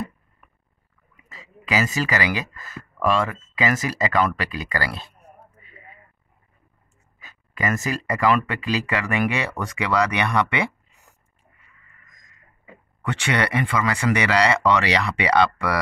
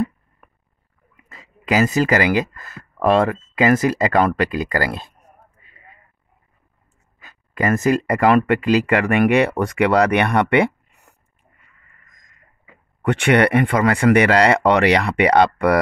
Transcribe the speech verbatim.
Cancel करेंगे और cancel account पे क्लिक करेंगे। कैंसिल अकाउंट पे क्लिक कर देंगे। उसके बाद यहाँ पे कुछ इन्फॉर्मेशन दे रहा है और यहाँ पे आप